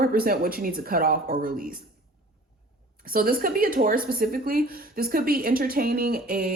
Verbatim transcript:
percent what you need to cut off or release. So this could be a Taurus specifically. This could be entertaining a